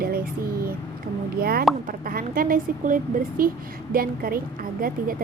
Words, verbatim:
lesi. Kemudian mempertahankan lesi kulit bersih dan kering agar tidak